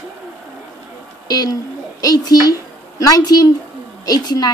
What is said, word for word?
in eighty, nineteen eighty-nine.